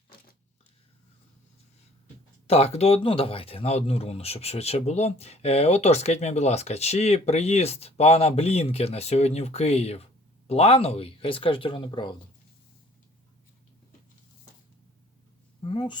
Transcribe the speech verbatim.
Так, до ну давайте на одну руну, щоб швидше було. Е, Отож, скажіть мені, будь ласка, чи приїзд пана Блінкена сьогодні в Київ плановий? Хай скажуть руну правду. Ну,